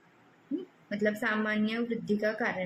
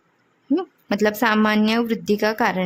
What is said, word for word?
मतलब सामान्य वृद्धि का कारण